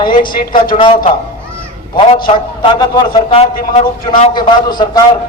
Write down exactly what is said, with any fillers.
एक सीट का चुनाव था, बहुत ताकतवर सरकार थी, मगर उपचुनाव के बाद वो सरकार